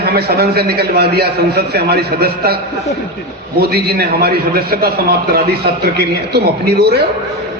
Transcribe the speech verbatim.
हमें सदन से निकलवा दिया, संसद से हमारी सदस्यता, मोदी जी ने हमारी सदस्यता समाप्त करा दी सत्र के लिए। तुम अपनी रो रहे हो।